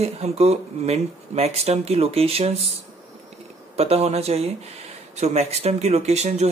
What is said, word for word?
हमको मिन मैक्सटर्म की लोकेशंस पता होना चाहिए। सो मैक्सटर्म की लोकेशन जो